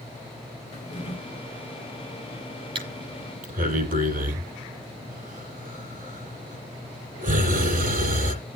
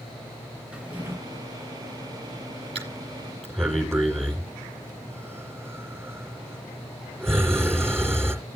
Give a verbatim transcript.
Heavy breathing.